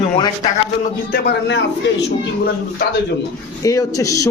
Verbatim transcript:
অনেক টাকার জন্য কিনতে পারেন না, আজকে এই শৌখিনগুলো শুধু তাদের জন্য। এই হচ্ছে